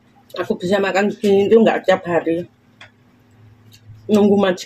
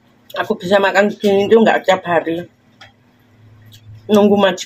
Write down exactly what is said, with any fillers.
Aku bisa makan begini tuh nggak tiap hari, nunggu majikan